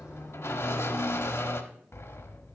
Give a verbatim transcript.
(no speech)